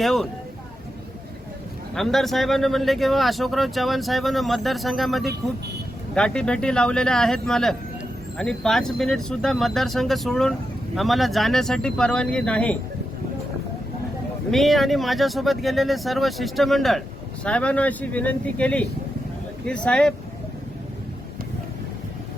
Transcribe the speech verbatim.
घेऊन आमदार साहेबांना म्हणले की अशोकराव चव्हाण साहेबांना मतदारसंघामध्ये खूप गाठी भेटी लावलेल्या आहेत मालक आणि पाच मिनिट सुद्धा मतदारसंघ सोडून आम्हाला जाण्यासाठी परवानगी नाही। मी आणि माझ्यासोबत गेलेले सर्व शिष्टमंडळ साहेबांना अशी विनंती केली की साहेब